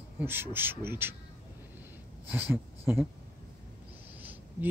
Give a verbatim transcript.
You're so sweet.